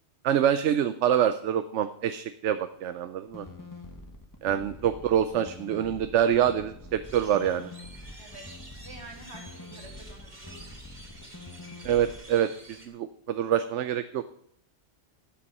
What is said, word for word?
Hani, ben şey diyordum, para verseler okumam. Eşekliğe bak yani, anladın mı? Yani doktor olsan şimdi önünde derya deniz bir sektör var yani. Evet ve yani her türlü para kazanabiliyorsun. Evet, evet. Biz gibi o kadar uğraşmana gerek yok.